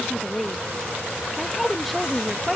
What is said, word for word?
to the reef. My head and shoulders are quite